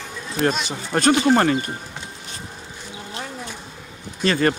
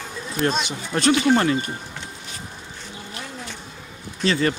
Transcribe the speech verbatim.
Вертится. А что такой маленький? Нормально. Нет, я